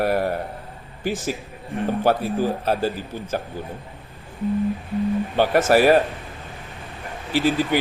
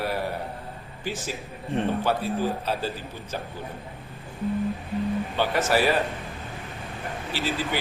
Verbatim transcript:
uh, fisik hmm. tempat itu ada di puncak gunung, maka saya identifikasi